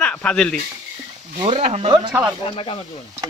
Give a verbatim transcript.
তা ফাজিল দি ঘোর রাখ না ছাড়া না কাম করব না